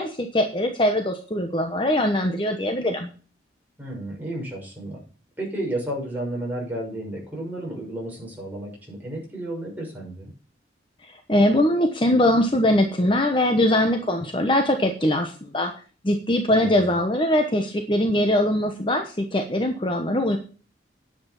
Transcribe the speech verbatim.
şirketleri çevre dostu uygulamalara yönlendiriyor diyebilirim. Hımm, iyiymiş aslında. Peki yasal düzenlemeler geldiğinde kurumların uygulamasını sağlamak için en etkili yol nedir sence? Eee, bunun için bağımsız denetimler ve düzenli kontroller çok etkili aslında. Ciddi para Hımm. cezaları ve teşviklerin geri alınması da şirketlerin kurallara